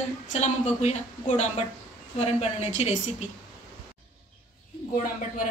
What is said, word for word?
चला मग बघूया गोड आंबट वरण बनवण्याची रेसिपी। गोड आंबट वरण